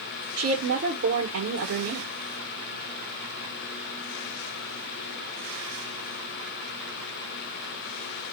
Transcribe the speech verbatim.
She had never borne any other name.